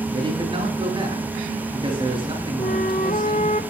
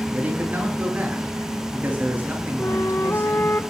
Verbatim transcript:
But he could not go back, because there was nothing there.